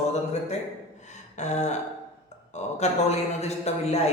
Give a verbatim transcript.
സ്വാതന്ത്ര്യത്തെ കൺട്രോൾ ചെയ്യുന്നത് ഇഷ്ടമില്ല